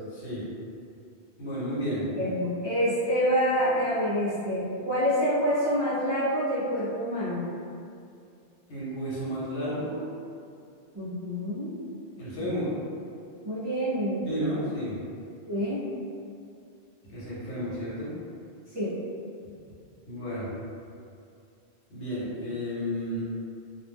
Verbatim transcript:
Bueno, muy bien. Bueno, este va, eh, a ver, este. ¿Cuál es el hueso más largo del cuerpo humano? El hueso más largo, Ujú. el fémur. Muy bien, Sí, ¿no? Sí, sí, es el fémur, ¿cierto? sí. Bueno, bien. em,